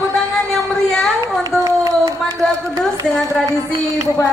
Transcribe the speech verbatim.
Tepuk tangan yang meriah untuk Mandua Kudus dengan tradisi